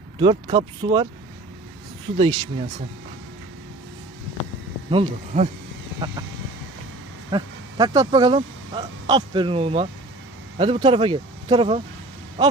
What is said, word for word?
Dört kap su var. Su da içmiyorsun. Ne oldu? Tak tat bakalım. Aferin oğluma. Hadi bu tarafa gel. Bu tarafa.